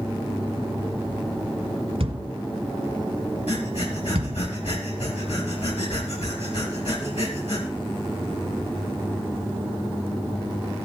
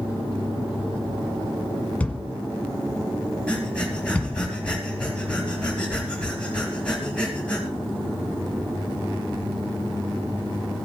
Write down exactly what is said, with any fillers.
(no speech)